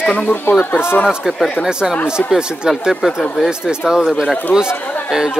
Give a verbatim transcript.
Con un grupo de personas que pertenecen al municipio de Citlaltépetl de este estado de Veracruz. Eh,